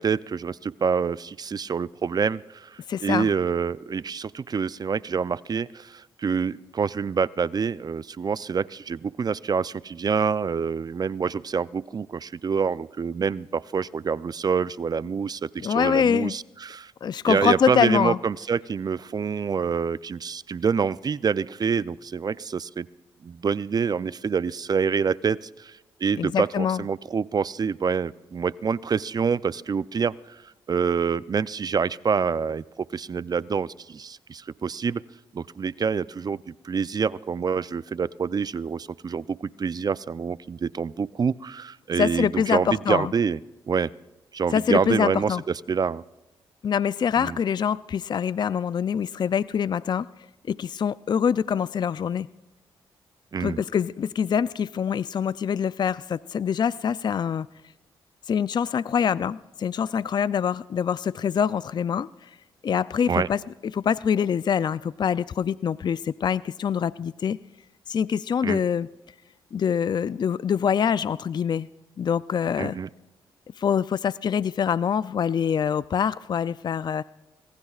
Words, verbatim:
tête, que je reste pas, heu, fixé sur le problème C'est et ça. heu et puis surtout que c'est vrai que j'ai remarqué que quand je vais me balader, heu, souvent c'est là que j'ai beaucoup d'inspiration qui vient, heu, même moi j'observe beaucoup quand je suis dehors donc heu, même parfois je regarde le sol, je vois la mousse, la texture Ouais, de la ouais, mousse. je Il y a il y comprends a plein totalement, d'éléments hein. comme ça qui me font, heu, qui me s qui me donnent envie d'aller créer donc c'est vrai que ça serait une bonne idée en effet d'aller s'aérer la tête et de pas Exactement. forcément trop penser, ouais, mettre moins de pression parce qu'au pire, heu, même si j'arrive pas à être professionnel là-dedans, ce qui ce qui serait possible, dans tous les cas, il y a toujours du plaisir. Quand moi je fais de la trois D, je ressens toujours beaucoup de plaisir, c'est un moment qui me détend beaucoup Ça, c'est et le donc plus j'ai envie de important. garder ouais, j'ai Ça, envie de c'est le garder plus vraiment important. cet aspect-là, hein. Non, mais c'est rare Mmh. que les gens puissent arriver à un moment donné où ils se réveillent tous les matins et qu'ils sont heureux de commencer leur journée. P Mmh. parce que parce qu'ils aiment ce qu'ils font et ils sont motivés de le faire. Ça c'est déjà ça, c'est un c'est une chance incroyable, hein. C'est une chance incroyable d'avoir d'avoir ce trésor entre les mains et après il faut Ouais. pas se il faut pas se brûler les ailes, hein. Il faut pas aller trop vite non plus. C'est pas une question de rapidité, c'est une question Mmh. de de de de «voyage» entre guillemets. Donc Mmh heu, mh. il faut faut s'inspirer différemment, faut aller, heu, au parc, faut aller faire, heu